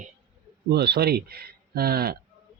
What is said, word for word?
sorry